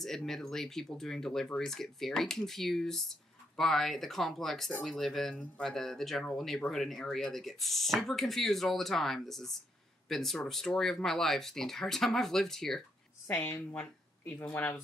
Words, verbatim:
Admittedly, people doing deliveries get very confused by the complex that we live in, by the, the general neighborhood and area. They get super confused all the time. This has been sort of story of my life the entire time I've lived here. Same, when, even when I was